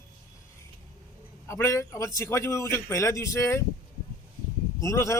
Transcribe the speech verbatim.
આપણે શીખવા જેવું એવું છે કે પહેલા દિવસે હુમલો થયો